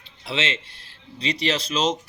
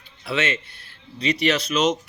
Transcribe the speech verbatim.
હવે દ્વિતીય શ્લોક